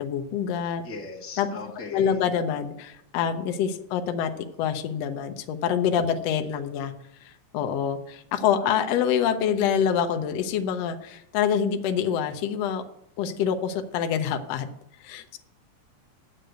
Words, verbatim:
Naghuhugas, Yes, tapos pag okey. malaman naman, um, kasi is automatic washing naman, so parang binabantayan lang niya, oo. Ako, ah, alam mo yung mga pinaglalaba ko dun is yung mga talagang hindi puwede i-washing yung mga kus kinukusot talaga dapat.